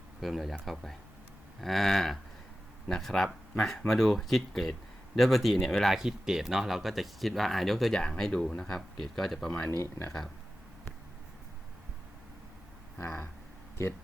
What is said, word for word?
เพิ่มระยะเข้าไปอ่านะครับมามาดูคิดเกรดโดยปกติเนี่ยเวลาคิดเกรดเนาะเราก็จะคิดว่าอ่ายกตัวอย่างให้ดูนะครับเกรดก็จะประมาณนี้นะครับอ่าเกรด